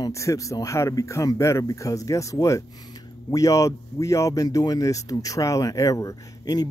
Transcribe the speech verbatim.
on tips on how to become better, because guess what? We all we all been doing this through trial and error. Anybody